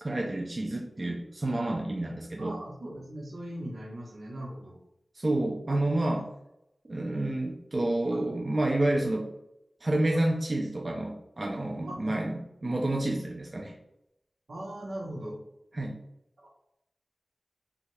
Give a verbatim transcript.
作られてるチーズっていう、そのままの意味なんですけど、ああ、そうですね。そういう意味になりますね。なるほど。そう、あの、まあ、うーんと、まあ、いわゆるその、パルメザンチーズとかの、あの、あ、前の、元のチーズというんですかね。ああ、なるほど。はい。